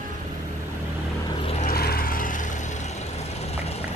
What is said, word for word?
(no speech)